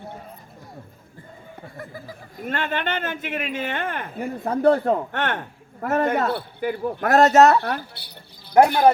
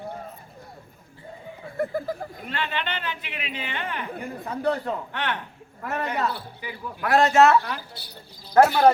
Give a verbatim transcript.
என்னதாடா நினைச்சுக்கிற நீ? சந்தோஷம் மகாராஜா. மகாராஜா தர்மராஜா